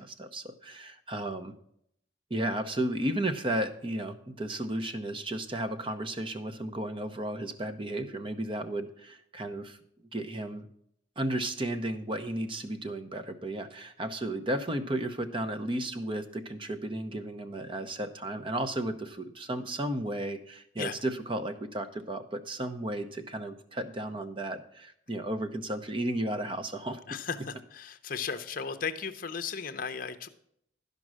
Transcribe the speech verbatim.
stuff. So, um, yeah, absolutely. Even if that, you know, the solution is just to have a conversation with him going over all his bad behavior, maybe that would kind of get him understanding what he needs to be doing better. But yeah, absolutely. Definitely put your foot down at least with the contributing, giving him a, a set time, and also with the food. Some some way, yeah, Yeah. it's difficult like we talked about, but some way to kind of cut down on that, you know, overconsumption, eating you out of house at home. For sure, for sure. Well, thank you for listening, and I, I tr-